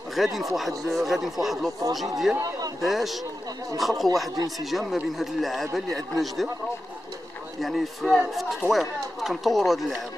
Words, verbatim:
غاديين في واحد غاديين في واحد لو بروجي ديال باش نخلقوا واحد الانسجام ما بين هاد اللعابه اللي عندنا جداد، يعني في, في التطوير كنطوروا هاد اللعابه.